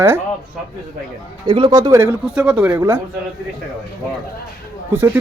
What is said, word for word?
হ্যাঁ সব সব কিছু পাইকারি। এগুলো কত করে? এগুলো খুচরা কত করে? এগুলো খুচরা তিরিশ টাকা ভাই, বড়টা খুচরা